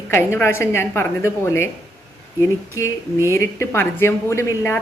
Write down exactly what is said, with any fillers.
കഴിഞ്ഞ പ്രാവശ്യം ഞാൻ പറഞ്ഞതുപോലെ എനിക്ക് നേരിട്ട് പരിചയം പോലും ഇല്ലാത്ത